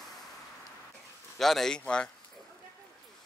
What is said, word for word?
Ja, nee, maar...